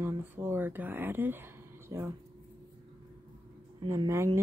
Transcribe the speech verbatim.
on the floor got added. So, and the magnet.